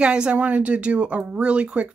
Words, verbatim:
Guys, I wanted to do a really quick